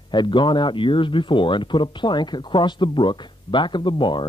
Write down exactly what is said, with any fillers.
had gone out years before and put a plank across the brook back of the barn